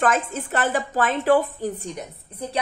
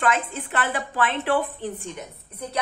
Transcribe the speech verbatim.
twice is called the point of incidence. इसे क्या